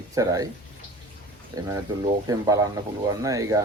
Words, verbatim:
එච්චරයි. එහෙම නැතු ලෝකෙන් බලන්න පුළුවන් නම් ඒක